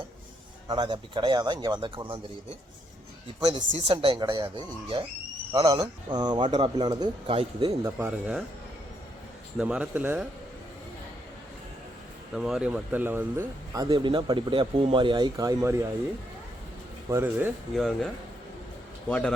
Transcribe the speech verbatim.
ஆனால் அது அப்படி கிடையாதான், இங்கே வந்ததுக்கப்புறம் தான் தெரியுது. இப்போ இந்த சீசன் டைம் கிடையாது இங்கே, ஆனாலும் வாட்டர் ஆப்பிளானது காய்க்குது. இந்த பாருங்கள், இந்த மரத்தில் இந்த மாதிரி மரத்தில் வந்து அது எப்படின்னா படிப்படியாக பூ மாதிரி ஆகி காய் மாதிரி ஆகி வருது. இங்கே வாங்க வாட்டர்